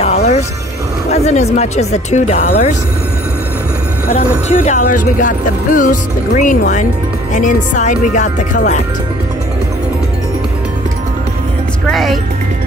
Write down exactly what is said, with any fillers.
dollars. Wasn't as much as the two dollars. But on the two dollars, we got the Boost, the green one, and inside we got the Collect. It's great.